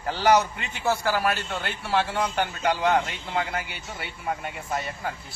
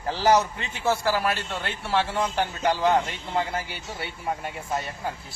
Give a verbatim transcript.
ಎಲ್ಲ ಅವ್ರ ಪ್ರೀತಿಗೋಸ್ಕರ ಮಾಡಿದ್ದು ರೈತನ ಮಗನು ಅಂತ ಅನ್ಬಿಟ್ಟು ಅಲ್ವಾ, ರೈತನ ಮಗನಾಗೆ ಇದ್ದು ರೈತನ ಮಗನಾಗೆ ಸಾಯಕ್ ನಾನು